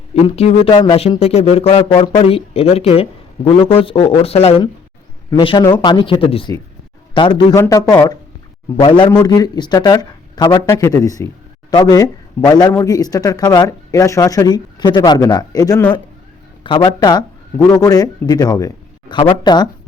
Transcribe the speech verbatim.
Incubator machine থেকে বের করার পরপরই এদেরকে গ্লুকোজ ও ওরসালাইন মেশানো পানি খেতে দিছি। তার দুই ঘন্টা পর ব্রয়লার মুরগির স্টার্টার খাবারটা খেতে দিছি। তবে ব্রয়লার মুরগি স্টার্টার খাবার এরা সরাসরি খেতে পারবে না, এজন্য খাবারটা গুঁড়ো করে দিতে হবে। খাবারটা